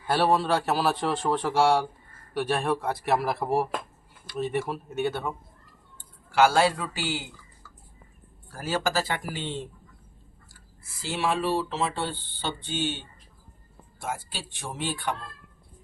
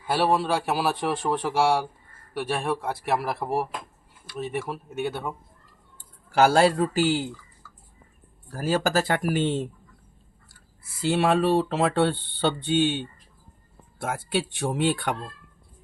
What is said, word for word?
Hello বন্ধুরা, কেমন আছো? শুভ সকাল। তো যাই হোক, আজকে আমরা খাবো, ওই দেখুন এদিকে দেখো, কালাই রুটি, ধনিয়া পাতা চাটনি, সিম আলু টমেটো সবজি। তো আজকে জমিয়ে খাবো।